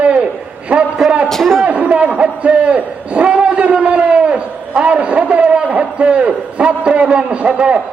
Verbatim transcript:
শতকরা তিরাশি ভাগ হচ্ছে শ্রমজীবী মানুষ আর সতেরো ভাগ হচ্ছে ছাত্র এবং